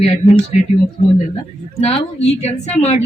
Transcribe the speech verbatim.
administrative approval ಎಲ್ಲ ನಾವು ಈ ಕೆಲಸ ಮಾಡ್ಲಿ